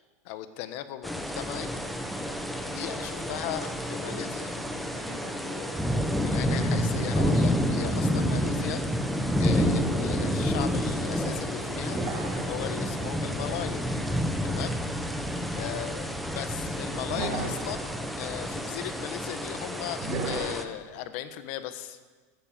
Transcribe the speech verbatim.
أو التناغم المجتمعي دي أشوفها يعني حيثية أو ظرفية مستمرة الشعب الأساسي فيها هو اللي اسمهم الملايك. تمام؟ آه بس الملايك أصلا آه في جزيرة ماليزيا اللي هم آه أربعين في المية بس